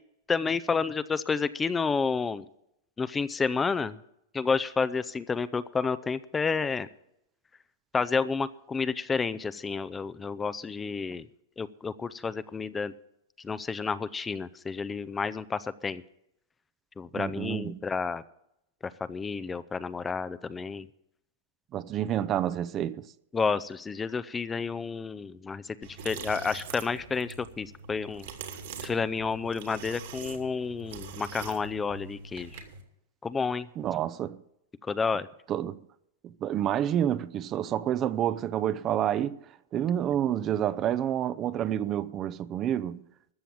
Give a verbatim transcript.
também falando de outras coisas aqui no, no fim de semana, que eu gosto de fazer assim também para ocupar meu tempo é fazer alguma comida diferente, assim. Eu, eu, eu gosto de. Eu, eu curto fazer comida que não seja na rotina, que seja ali mais um passatempo. Tipo, pra mim, Uhum. pra, pra família ou pra namorada também. Gosto de inventar nas receitas. Gosto. Esses dias eu fiz aí um, uma receita diferente. Acho que foi a mais diferente que eu fiz, que foi um filé mignon ao molho madeira com um macarrão ali, óleo ali e queijo. Ficou bom, hein? Nossa, Ficou da hora. todo. Imagina, porque só, só coisa boa que você acabou de falar aí. Teve uns dias atrás, um, um outro amigo meu conversou comigo.